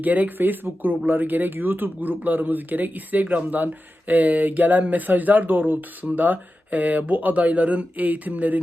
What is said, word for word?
Gerek Facebook grupları, gerek YouTube gruplarımız, gerek Instagram'dan e, gelen mesajlar doğrultusunda e, bu adayların eğitimlerini